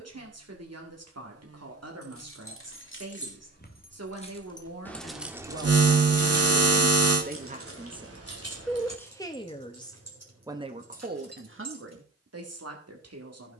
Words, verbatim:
chance for the youngest five to call other muskrats babies. So when they were warm and well, they laughed and said, "Who cares?" When they were cold and hungry, they slapped their tails on the